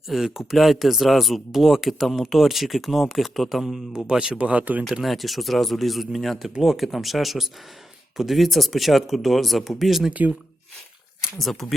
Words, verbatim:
купляйте зразу блоки, там моторчики, кнопки, хто там бачить багато в інтернеті, що зразу лізуть міняти блоки, там ще щось. Подивіться спочатку до запобіжників. Запобіжників